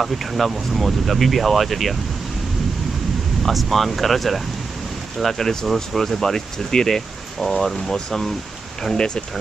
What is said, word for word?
काफ़ी ठंडा मौसम हो चुका है, अभी भी हवा चली है, आसमान गरज रहा है। अल्लाह करे ज़ोरों शोरों से बारिश चलती रहे और मौसम ठंडे से ठंडा